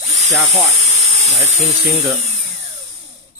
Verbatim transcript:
加快，来轻轻的